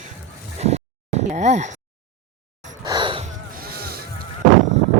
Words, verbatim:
இல்லை